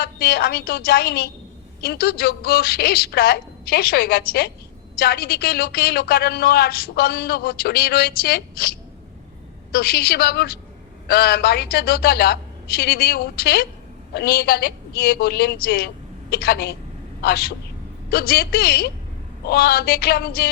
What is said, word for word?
আমি তো যাইনি, কিন্তু যজ্ঞ শেষ, প্রায় শেষ হয়ে গেছে। চারিদিকে লোকে লোকারণ্য আর সুগন্ধ ছড়িয়ে রয়েছে। তো শিশির বাবুর বাড়িটা দোতলা, সিঁড়ি দিয়ে উঠে নিয়ে গেলেন, গিয়ে বললেন যে এখানে আসুন। তো যেতেই দেখলাম যে